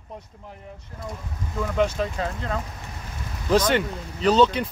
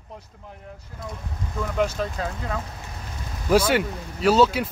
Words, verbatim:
Close to my, uh, you know, doing the best I can, you know. Listen, you're looking